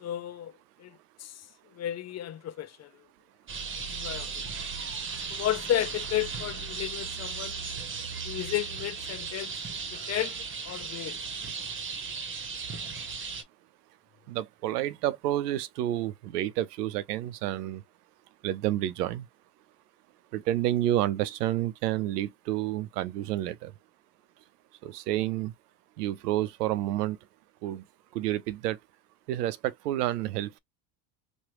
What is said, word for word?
So it's very unprofessional, in my opinion. So what's the etiquette for dealing with someone squeezing mid sentence? Pretend or wait? The polite approach is to wait a few seconds and let them rejoin. Pretending you understand can lead to confusion later. So saying you froze for a moment, could could you repeat that? Is respectful and helpful.